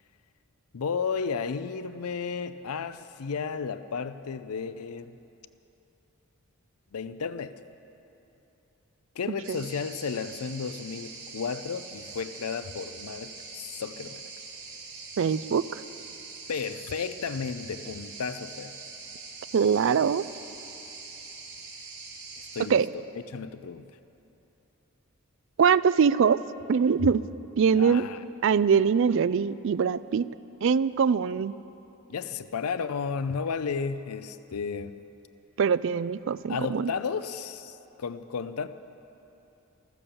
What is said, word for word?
Voy a irme hacia la parte de, de internet. ¿Qué red Ok. social se lanzó en dos mil cuatro y fue creada por Mark Zuckerberg? Facebook. Perfectamente, puntazo, Fer. Claro. Estoy Ok. listo. Échame tu pregunta. ¿Cuántos hijos tienen Ah, Angelina Jolie y Brad Pitt en común? ya se separaron, no vale. Este. Pero tienen hijos en común. ¿Adoptados? ¿Con, contan?